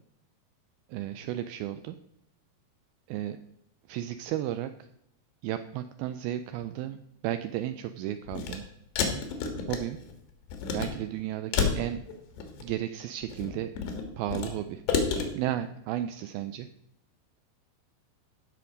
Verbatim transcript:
Ee, şöyle bir şey oldu. Ee, fiziksel olarak yapmaktan zevk aldığım, belki de en çok zevk aldığım hobim, belki de dünyadaki en gereksiz şekilde pahalı hobi. Ne, hangisi sence?